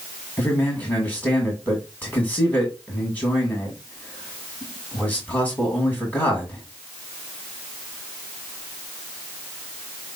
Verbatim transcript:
every man can understand it, but to conceive it and enjoying it was possible only for God.